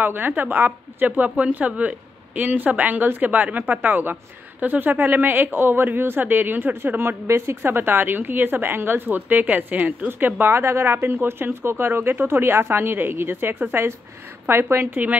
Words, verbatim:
होगा ना, तब आप जब आपको इन सब इन सब एंगल्स के बारे में पता होगा। तो सबसे पहले मैं एक ओवरव्यू सा दे रही हूँ, छोटे छोटे बेसिक सा बता रही हूँ कि ये सब एंगल्स होते कैसे हैं। तो उसके बाद अगर आप इन क्वेश्चंस को करोगे तो थोड़ी आसानी रहेगी। जैसे एक्सरसाइज फाइव पॉइंट थ्री में